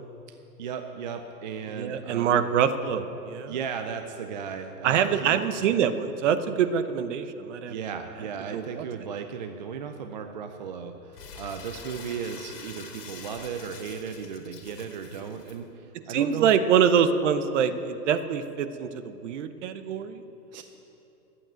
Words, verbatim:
Yep, yep, and, Yeah, and Mark um Ruffalo, yeah. Yeah, that's the guy, I haven't I um haven't seen that one, so that's a good recommendation, I might have to Yeah, have to yeah, I go think you watch would that like now. it, and going off of Mark Ruffalo, uh, this movie is either people love it or hate it, either they get it or don't, and It I don't seems know like one of those ones, like, it definitely fits into the weird category.